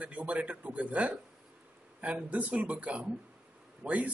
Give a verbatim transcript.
the numerator together, and this will become y